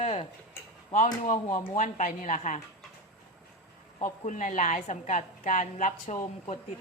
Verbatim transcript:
เออว้าวนัวหัวม้วนไปนี่แหละค่ะขอบคุณหลายๆสำหรับการรับชมกดติด